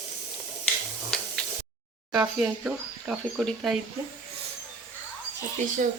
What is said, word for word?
Coffee ಆಯಿತು, coffee ಕುಡಿತಾ ಇದ್ದೆ. ಸತೀಶ್